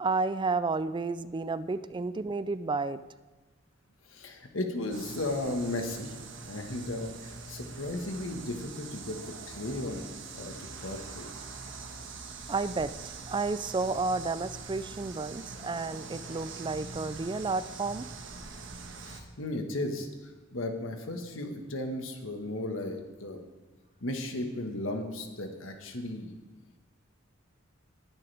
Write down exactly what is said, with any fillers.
I have always been a bit intimidated by it. It was uh, messy and uh, surprisingly difficult to get the clay on uh, to cooperate. I bet. I saw a demonstration once and it looked like a real art form. Mm, it is, but my first few attempts were more like uh, misshapen lumps that actually